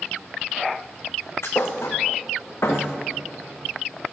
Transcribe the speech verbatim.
(no speech)